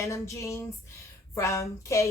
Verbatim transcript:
denim jeans from K